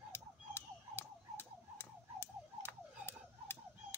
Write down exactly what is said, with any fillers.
(no speech)